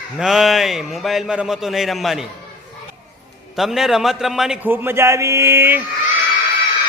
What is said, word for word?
નહીં, મોબાઈલમાં રમતો નહીં રમવાની. તમને રમત રમવાની ખૂબ મજા આવી?